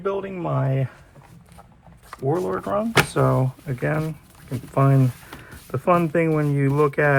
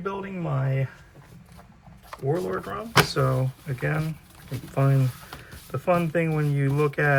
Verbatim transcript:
building my Warlord run. So again, you can find the fun thing when you look at